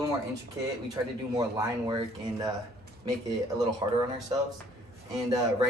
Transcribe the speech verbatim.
A little more intricate. We tried to do more line work and uh, make it a little harder on ourselves. And uh, right